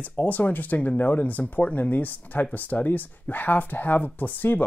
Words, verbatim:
It's also interesting to note, and it's important in these type of studies, you have to have a placebo.